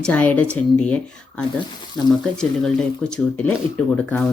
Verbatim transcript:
ചായയുടെ ചെണ്ടിയെ അത് നമുക്ക് ചെടികളുടെയൊക്കെ ചുവട്ടിൽ ഇട്ട് കൊടുക്കാവുന്നതാണ്.